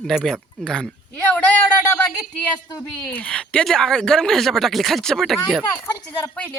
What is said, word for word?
डब्यात घाण एवढा एवढा डबा घेतली तू बी त्यातली गरम कशाची चपाती टाकली खालची चपाती टाकली खालची जरा पहिले